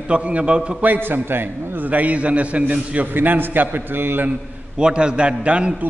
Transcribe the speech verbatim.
talking about for quite some time. The rise and ascendancy of finance capital and what has that done to